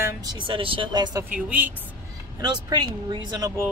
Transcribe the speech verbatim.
She said it should last a few weeks, and it was pretty reasonable.